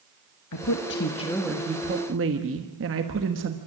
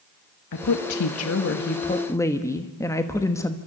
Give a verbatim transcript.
I put teacher where he put lady, and I put in some